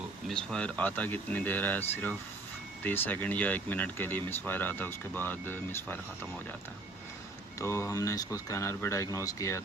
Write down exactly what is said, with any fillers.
Misfire आता कितनी देर है, सिर्फ तीस सेकंड या एक मिनट के लिए मिसफायर आता है, उसके बाद मिसफायर ख़त्म हो जाता है। तो हमने इसको स्कैनर पे डायग्नोज किया